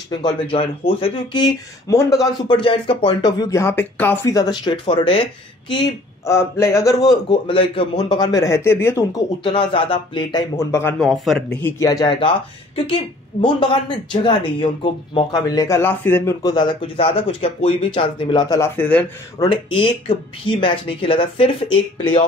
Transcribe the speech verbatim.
बंगाल में ज्वाइन हो सकते, क्योंकि मोहन बगान सुपर जायंट्स का पॉइंट ऑफ व्यू यहाँ पे काफी ज्यादा स्ट्रेट फॉरवर्ड है कि लाइक uh, अगर वो लाइक like, मोहन बगान में रहते भी है तो उनको उतना ज्यादा प्ले टाइम मोहन बगान में ऑफर नहीं किया जाएगा, क्योंकि मोहन बगान में जगह नहीं है उनको मौका मिलने का। लास्ट सीजन में उनको ज्यादा कुछ ज्यादा कुछ क्या कोई भी चांस नहीं मिला था। लास्ट सीजन उन्होंने एक भी मैच नहीं खेला था, सिर्फ एक प्ले